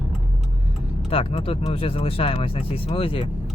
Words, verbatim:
Так, ну тут ми вже залишаємось на цій смузі.